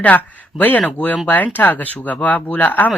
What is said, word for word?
da bayyana goyon bayanta ga shugaba Bola Ahmed